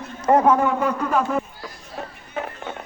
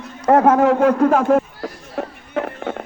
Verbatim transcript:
এখানে উপস্থিত আছে